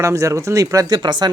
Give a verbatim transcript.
జరుగుతుంది. ఇప్పుడైతే ప్రస్తుతానికి